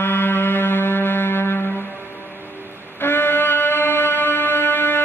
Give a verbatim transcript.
(no speech)